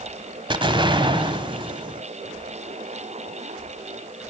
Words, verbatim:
(no speech)